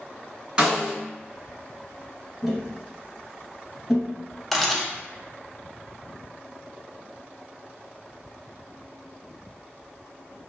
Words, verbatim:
(no speech)